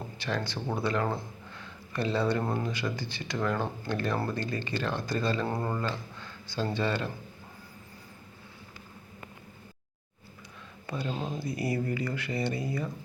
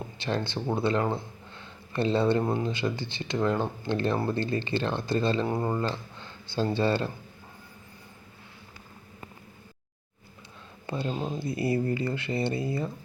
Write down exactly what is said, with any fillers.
Chance കൂടുതലാണ്. എല്ലാവരും ഒന്ന് ശ്രദ്ധിച്ചിട്ട് വേണം നെല്ലിയാമ്പതിയിലേക്ക് രാത്രി കാലങ്ങളിലുള്ള സഞ്ചാരം. പരമാവധി ഈ വീഡിയോ ഷെയർ ചെയ്യുക.